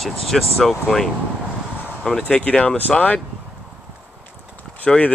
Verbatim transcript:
It's just so clean. I'm going to take you down the side, show you the